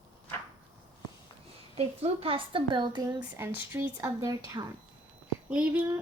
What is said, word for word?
They flew past the buildings and streets of their town, leaving